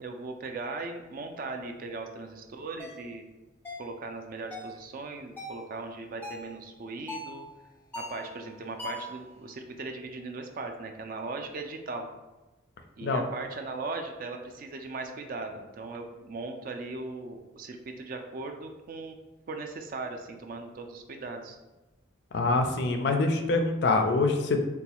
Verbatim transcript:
Eu vou pegar e montar ali, pegar os transistores e colocar nas melhores posições, colocar onde vai ter menos ruído. A parte, por exemplo, tem uma parte do o circuito, ele é dividido em duas partes, né? Que é analógica e digital. E Não. a parte analógica, ela precisa de mais cuidado. Então eu monto ali o, o circuito de acordo com o for necessário, assim, tomando todos os cuidados. Ah, sim, mas deixa eu te perguntar, hoje você